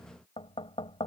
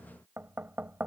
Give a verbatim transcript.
(no speech)